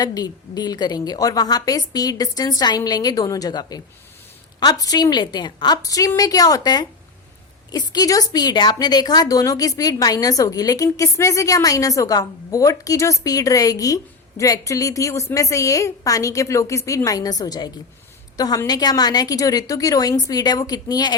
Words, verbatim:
D, deal करेंगे और वहां पे स्पीड, डिस्टेंस, टाइम लेंगे दोनों जगह पे। अपस्ट्रीम लेते हैं। अपस्ट्रीम में क्या होता है, इसकी जो स्पीड है, आपने देखा दोनों की स्पीड माइनस होगी, लेकिन किसमें से क्या माइनस होगा, बोट की जो स्पीड रहेगी जो एक्चुअली थी उसमें से ये पानी के फ्लो की स्पीड माइनस हो जाएगी। तो हमने क्या माना है कि जो ऋतु की रोइंग स्पीड है वो कितनी है,